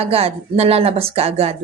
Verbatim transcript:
agad, nalalabas ka agad.